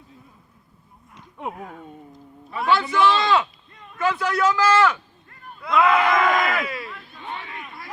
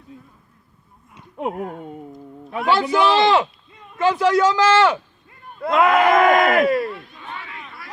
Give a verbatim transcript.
Oh. Comme ça! Comme ça, Yama! Hey!